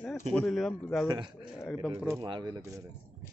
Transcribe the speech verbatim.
Phone নিলাম, একদম পুরো মারবে লোকের।